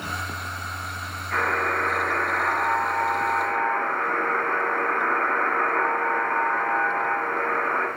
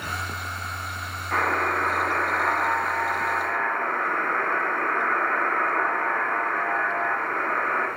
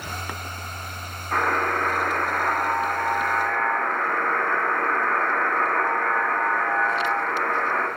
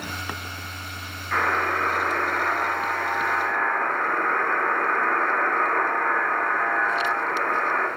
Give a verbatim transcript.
(no speech)